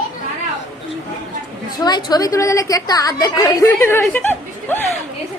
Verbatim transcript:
সবাই ছবি তুলে দিলে কেকটা আর্ধেক করে